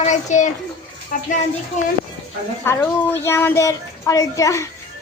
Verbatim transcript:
আপনারা দেখুন। আর ওই যে আমাদের আরেকটা